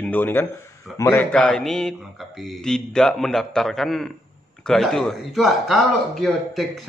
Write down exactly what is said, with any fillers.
Indo ini kan mereka lengkap, ini lengkapi. Tidak mendaftarkan ke nah, itu. Itu kalau geotek